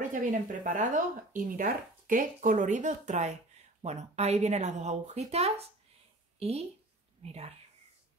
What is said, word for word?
Ya vienen preparados y mirar qué colorido trae. Bueno, ahí vienen las dos agujitas y mirar.